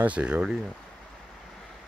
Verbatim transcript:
喺谁手里啊？